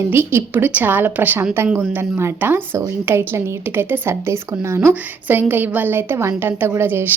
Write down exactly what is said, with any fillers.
ఇప్పుడు చాలా ప్రశాంతంగా ఉందన్నమాట. సో ఇంకా ఇట్లా నీట్గా అయితే సర్దేసుకున్నాను. సో ఇంకా ఇవాళ అయితే వంట అంతా కూడా చేసి